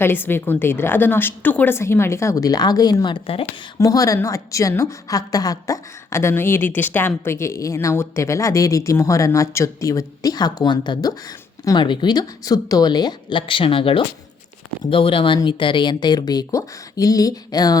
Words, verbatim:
ಕಳಿಸಬೇಕು ಅಂತ ಇದ್ದರೆ ಅದನ್ನು ಅಷ್ಟು ಕೂಡ ಸಹಿ ಮಾಡಲಿಕ್ಕೆ ಆಗೋದಿಲ್ಲ. ಆಗ ಏನು ಮಾಡ್ತಾರೆ, ಮೊಹರನ್ನು ಅಚ್ಚನ್ನು ಹಾಕ್ತಾ ಹಾಕ್ತಾ ಅದನ್ನು ಈ ರೀತಿ ಸ್ಟ್ಯಾಂಪಿಗೆ ನಾವು ಒತ್ತೇವಲ್ಲ ಅದೇ ರೀತಿ ಮೊಹರನ್ನು ಅಚ್ಚೊತ್ತಿ ಒತ್ತಿ ಹಾಕುವಂಥದ್ದು ಮಾಡಬೇಕು. ಇದು ಸುತ್ತೋಲೆಯ ಲಕ್ಷಣಗಳು. ಗೌರವಾನ್ವಿತರೆ ಅಂತ ಇರಬೇಕು. ಇಲ್ಲಿ